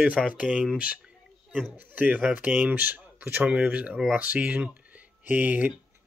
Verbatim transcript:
thirty-five games in thirty-five games for Tranmere last season. He